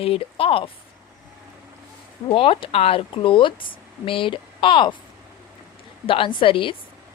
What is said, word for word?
made of? What are clothes made of? The answer is